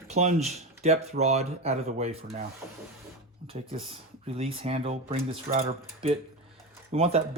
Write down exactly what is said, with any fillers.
plunge depth rod out of the way for now. I'll take this release handle, bring this router bit. We want that